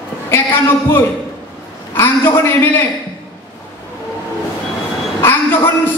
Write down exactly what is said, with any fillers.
একানব্বই আং যখন এমএলএ আং যখন